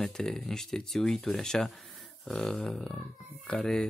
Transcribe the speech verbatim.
niște țiuituri așa care